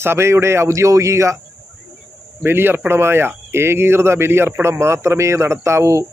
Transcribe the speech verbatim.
സഭയുടെ ഔദ്യോഗിക ബലിയർപ്പണമായ ഏകീകൃത ബലിയർപ്പണം മാത്രമേ നടത്താവൂ